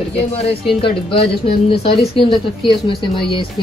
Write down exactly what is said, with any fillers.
करके हमारा स्क्रीन का डिब्बा है जिसमें हमने सारी स्क्रीन रख रखी है, उसमें से हमारी ये स्क्रीन